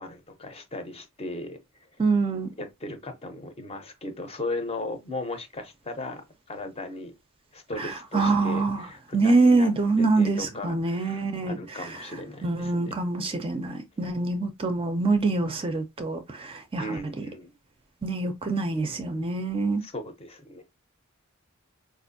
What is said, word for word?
ンとかしたりしてうんやってる方もいますけど、そういうのももしかしたら体にストレスとしてああ、負担にねえ、なってどうなんてですかとかあね。るかもしれなういですん、ね。かもしれない。何事も無理をすると、やうんうはりん、ね、良くないですよね。そうですね。